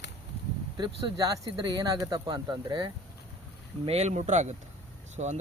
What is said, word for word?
Trips ಜಾಸ್ತಿ ಇದ್ದರೆ ಏನಾಗುತ್ತಪ್ಪ ಅಂತಂದರೆ ಮೇಲ್ಮುಟ್ರ ಆಗುತ್ತೆ. ಸೊ ಅಂದರೆ